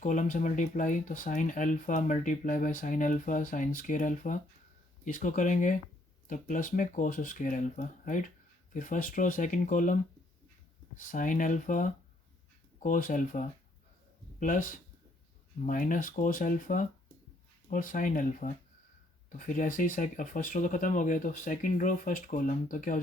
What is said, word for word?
Column से multiply, तो sine alpha multiply by sine alpha sine square alpha, इसको करेंगे तो प्लस में कोस स्क्वायर अल्फ़ा, राइट। फिर first row second column sine alpha cos alpha plus minus cos alpha और sine alpha. तो फिर ऐसे ही फर्स्ट रो तो ख़त्म हो गया, तो सेकंड रो फर्स्ट कॉलम तो क्या हो